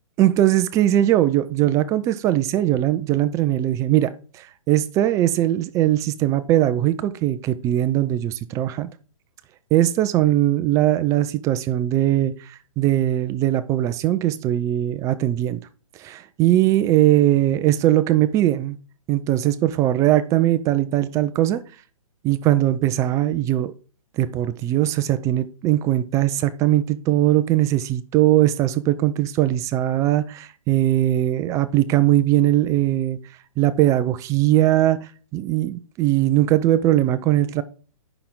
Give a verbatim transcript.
Entonces, ¿qué hice yo? Yo, yo la contextualicé, yo la, yo la entrené, le dije, mira, este es el, el sistema pedagógico que, que piden donde yo estoy trabajando. Estas son la, la situación de, de, de la población que estoy atendiendo. Y eh, esto es lo que me piden. Entonces, por favor, redáctame tal y tal, tal cosa. Y cuando empezaba, y yo, de por Dios, o sea, tiene en cuenta exactamente todo lo que necesito, está súper contextualizada, eh, aplica muy bien el, eh, la pedagogía y, y nunca tuve problema con el trabajo.